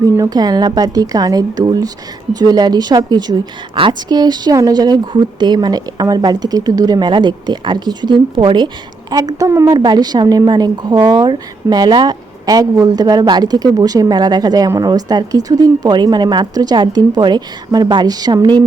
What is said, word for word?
বিভিন্ন খেলনাপাতি, কানের দুল, জুয়েলারি সব কিছুই। আজকে এসছি অন্য জায়গায় ঘুরতে, মানে আমার বাড়ি থেকে একটু দূরে মেলা দেখতে। আর কিছুদিন পরে একদম আমার বাড়ির সামনে মানে ঘর মেলা এক বলতে পারো, বাড়ি থেকে বসে মেলা দেখা যায় এমন অবস্থা। আর কিছুদিন পরে মানে মাত্র চার দিন পরে আমার বাড়ির সামনেই